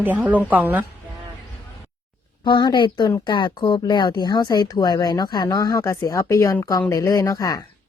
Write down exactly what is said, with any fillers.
เดี๋ยวเฮาลงกล่องเนาะพอเฮาได้ต้นกาครบแล้วที่เฮาใส่ถ้วยไว้เนาะค่ะเนาะเฮาก็สิเอาไปย้อนกล่องได้เลยเนาะค่ะ